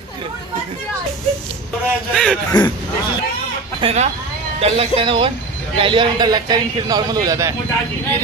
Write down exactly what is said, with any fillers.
है ना, डर लगता है ना वो, पहली बार में डर लगता है, फिर नॉर्मल हो जाता है।